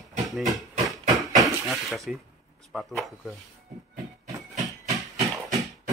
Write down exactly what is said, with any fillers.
Nih, nah dikasih sepatu juga.